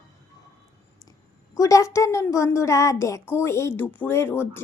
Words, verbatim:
good afternoon বন্ধুরা, দেখো এই দুপুরের রোদ্রে